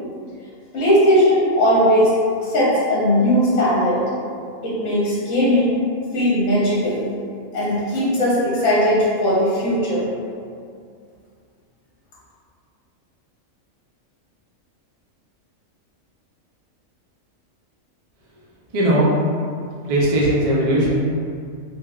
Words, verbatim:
PlayStation always sets a new standard. It makes gaming feel magical and keeps us excited for the future. You know, PlayStation's evolution